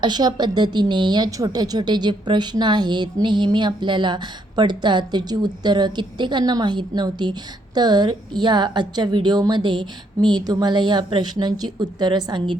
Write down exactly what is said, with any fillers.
अशा पद्धतीने या छोटे छोटे जे प्रश्न आहेत नेहमी आपल्याला पडतात, त्याची उत्तरं कित्येकांना माहीत नव्हती. तर या आजच्या व्हिडिओमध्ये मी तुम्हाला या प्रश्नांची उत्तरं सांगितली.